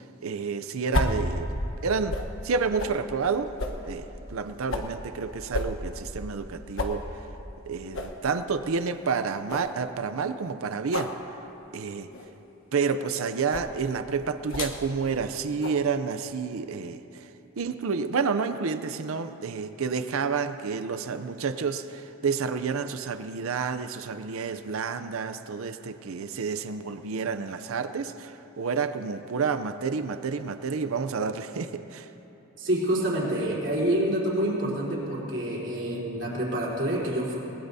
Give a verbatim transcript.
eh, si era de... Eran, sí había mucho reprobado, eh, lamentablemente creo que es algo que el sistema educativo eh, tanto tiene para mal, para mal como para bien. Eh, pero pues allá en la prepa tuya, ¿cómo era? Sí eran así... Eh, Incluye, bueno, no incluyentes, sino eh, que dejaban que los muchachos desarrollaran sus habilidades, sus habilidades blandas, todo este, que se desenvolvieran en las artes, o era como pura materia y materia y materia y vamos a darle. Sí, justamente, ahí hay un dato muy importante porque en la preparatoria que yo fui,